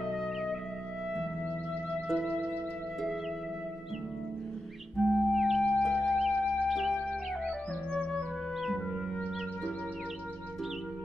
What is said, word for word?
(no speech)